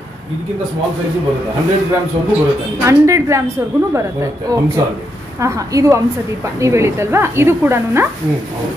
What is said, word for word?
ಇದಕ್ಕಿಂತ small size ಬರುತ್ತೆ hundred grams ವರೆಗೂ ಬರುತ್ತೆ ಹಂಡ್ರೆಡ್ ಗ್ರಾಮ್ಸ್ ವರೆಗೂ ಬರುತ್ತೆ ಹಂಸ ಇದು ಹಂಸದೀಪ ನೀವು ಹೇಳಿದ್ದಲ್ವಾ ಇದು ಕೂಡ